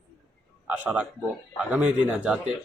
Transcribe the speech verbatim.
আশা রাখবো আগামী দিনে যাতে